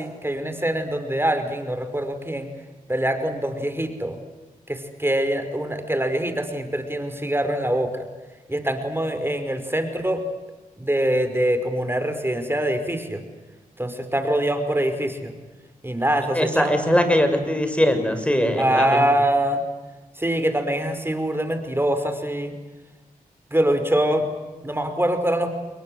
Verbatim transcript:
que hay una escena en donde alguien, no recuerdo quién, pelea con dos viejitos, que, que, ella, una, que la viejita siempre tiene un cigarro en la boca, y están como en el centro de, de como una residencia de edificios, entonces están rodeados por edificios, y nada, esa, esa es la que yo te estoy diciendo, sí. Ah, sí, que también es así burda, mentirosa, así, que lo dicho, no me acuerdo cuáles eran los